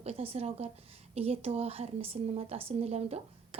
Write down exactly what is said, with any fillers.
ቆይታ ስራው ጋር እየተዋሃርን ስንመጣ ስንለምደው